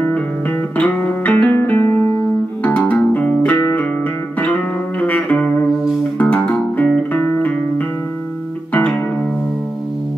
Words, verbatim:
(no speech)